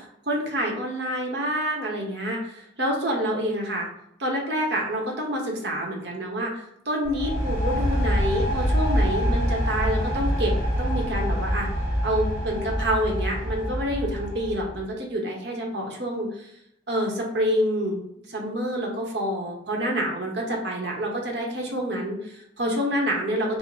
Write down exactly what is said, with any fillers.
คนขายออนไลน์บ้างอะไรเงี้ยแล้วส่วนเราเองอะค่ะตอนแรกๆอะเราก็ต้องมาศึกษาเหมือนกันนะว่าต้นนี้ปลูกฤดูไหนพอช่วงไหนมันจะตายเราก็ต้องเก็บต้องมีการแบบว่าอะเอาเหมือนกะเพราอย่างเงี้ยมันก็ไม่ได้อยู่ทั้งปีหรอกมันก็จะอยู่ได้แค่เฉพาะช่วงเอ่อ Spring Summer แล้วก็ Fall พอหน้าหนาวมันก็จะไปแล้วเราก็จะได้แค่ช่วงนั้นพอช่วงหน้าหนาวเนี่ยเราก็